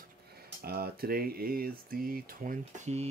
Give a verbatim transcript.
Uh, today is the twenty